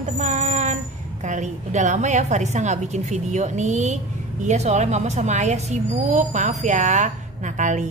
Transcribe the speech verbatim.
teman-teman. Kali udah lama ya Farisa nggak bikin video nih. Iya soalnya mama sama ayah sibuk, maaf ya. Nah kali